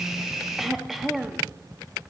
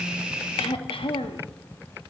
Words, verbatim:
(no speech)